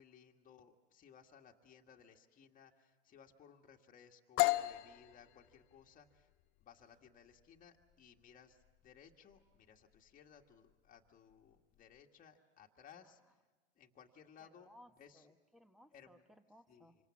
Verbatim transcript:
lindo, si vas a la tienda de la esquina, si vas por un refresco, una bebida, cualquier cosa, vas a la tienda de la esquina y miras derecho, miras a tu izquierda, a tu, a tu derecha, atrás, en cualquier Qué lado, hermoso, ves qué hermoso, herm- qué hermoso. sí,